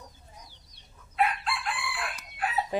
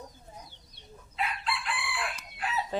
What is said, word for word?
ไป